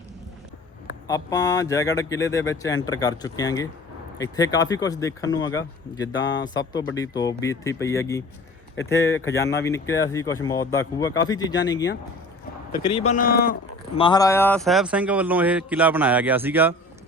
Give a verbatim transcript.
ਆਪਾਂ ਜੈਗੜ ਕਿਲੇ ਦੇ ਵਿੱਚ ਐਂਟਰ ਕਰ ਚੁੱਕੇ ਆਂਗੇ। ਇੱਥੇ ਕਾਫੀ ਕੁਝ ਦੇਖਣ ਨੂੰ ਹੈਗਾ, ਜਿੱਦਾਂ ਸਭ ਤੋਂ ਵੱਡੀ ਤੋਪ ਵੀ ਇੱਥੇ ਪਈ ਹੈਗੀ। ਇੱਥੇ ਖਜ਼ਾਨਾ ਵੀ ਨਿਕਲਿਆ ਸੀ, ਕੁਝ ਮੌਤ ਦਾ ਖੂਹ ਆ, ਕਾਫੀ ਚੀਜ਼ਾਂ ਨੇਗੀਆਂ। ਤਕਰੀਬਨ ਮਹਾਰਾਜਾ ਸਾਹਿਬ ਸਿੰਘ ਵੱਲੋਂ ਇਹ ਕਿਲਾ ਬਣਾਇਆ ਗਿਆ ਸੀਗਾ।